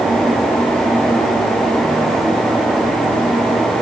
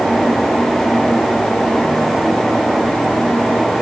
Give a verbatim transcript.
(no speech)